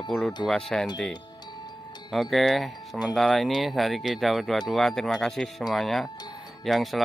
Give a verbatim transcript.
dua puluh dua sentimeter. Oke, sementara ini dari Ki Daud dua puluh dua, terima kasih semuanya yang selalu